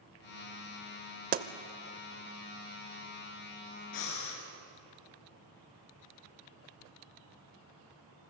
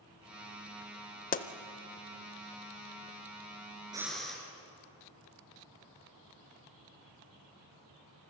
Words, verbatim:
(no speech)